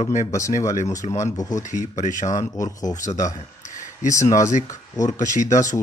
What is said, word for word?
में बसने वाले मुसलमान बहुत ही परेशान और खौफजदा हैं। इस नाज़िक और कशीदा सूरत